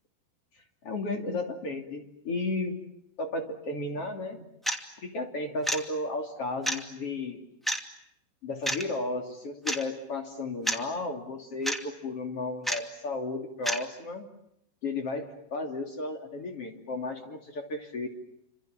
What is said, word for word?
É um grande, exatamente. E só para terminar, né? Fique atenta quanto aos casos de dessa virose. Se você estiver passando mal, você procura uma unidade de saúde próxima, que ele vai fazer o seu atendimento, por mais que não seja perfeito.